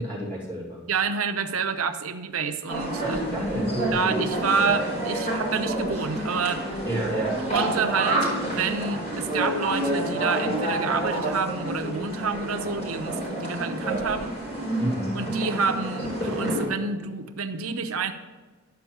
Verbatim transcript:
In Heidelberg selber? Ja, in Heidelberg selber gab es eben die Base und äh, da ich war, ich habe da nicht gewohnt, aber ich konnte halt, wenn es gab Leute, die da entweder gearbeitet haben oder gewohnt haben oder so, die uns, die wir halt gekannt haben und die haben für uns, wenn du, wenn die dich ein